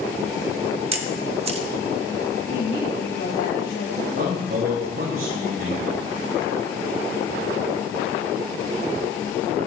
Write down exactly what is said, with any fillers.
Uh-oh, what is sweeping?